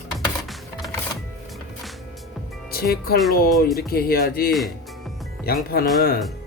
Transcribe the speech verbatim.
제 칼로 이렇게 해야지 양파는